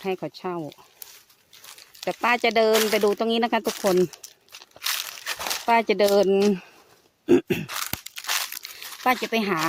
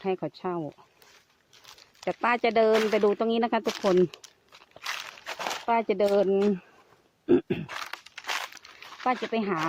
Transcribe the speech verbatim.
ให้เขาเช่าแต่ป้าจะเดินไปดูตรงนี้นะคะทุกคนป้าจะเดิน ป้าจะไปหา